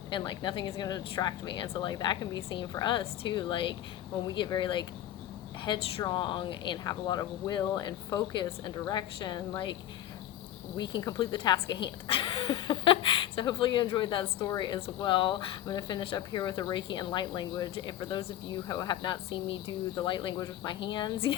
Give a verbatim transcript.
and like nothing is going to distract me. And so like that can be seen for us too, like when we get very like headstrong and have a lot of will and focus and direction, like we can complete the task at hand. So hopefully you enjoyed that story as well. I'm going to finish up here with the Reiki and light language. And for those of you who have not seen me do the light language with my hands yet,